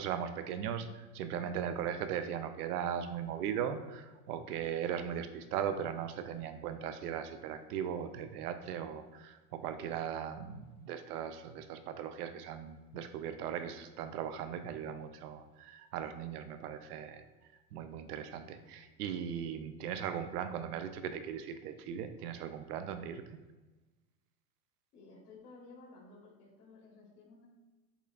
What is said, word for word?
éramos pequeños, simplemente en el colegio te decían o que eras muy movido o que eras muy despistado, pero no se tenía en cuenta si eras hiperactivo o T D A H o, o cualquiera de estas, de estas patologías que se han descubierto ahora y que se están trabajando y que ayudan mucho a los niños, me parece muy, muy interesante. ¿Y tienes algún plan? Cuando me has dicho que te quieres ir de Chile, ¿tienes algún plan donde irte? Sí, estoy todavía evaluando porque esto es recién